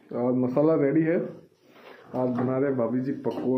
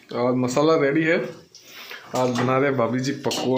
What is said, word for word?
तो आज मसाला रेडी है। आज बना रहे भाभी जी पकौड़े।